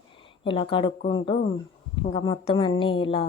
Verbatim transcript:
ఇలా కడుక్కుంటూ ఇంకా మొత్తం అన్నీ ఇలా